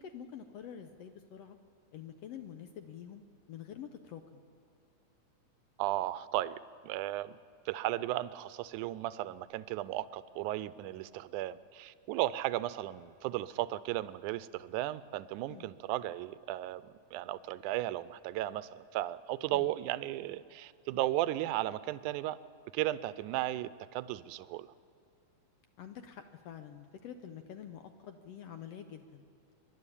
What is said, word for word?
تفتكر ممكن أقرر إزاي بسرعة المكان المناسب ليهم من غير ما تتراكم؟ آه، طيب آآ في الحالة دي بقى أنتِ خصّصي ليهم مثلًا مكان كده مؤقت قريب من الاستخدام، ولو الحاجة مثلًا فضلت فترة كده من غير استخدام، فأنتِ إمم، ممكن تراجعي آآ يعني أو ترجّعيها لو محتاجاها مثلًا فعلًا، أو تدو أيوه. يعني تدوّري ليها على مكان تاني بقى، بكده أنتِ هتمنعي التكدُّس بسهولة. عندك حق فعلًا، فكرة المكان المؤقت دي عملية جدًا.